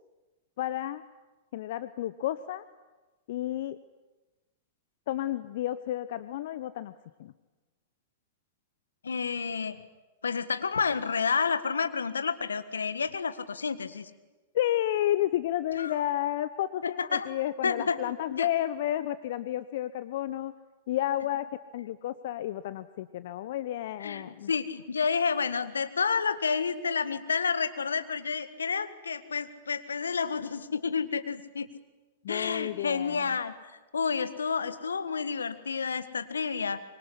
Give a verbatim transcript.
para generar glucosa y toman dióxido de carbono y botan oxígeno. Eh, pues está como enredada la forma de preguntarlo, pero creería que es la fotosíntesis. Sí, ni siquiera te dirá fotosíntesis, es cuando las plantas verdes respiran dióxido de carbono y agua, generan glucosa y botan oxígeno. Muy bien. Sí, yo dije, bueno, de todo lo que dijiste, la mitad la recordé, pero yo creo que pues, pues, pues es la fotosíntesis. Muy bien. Genial. Uy, estuvo, estuvo muy divertida esta trivia.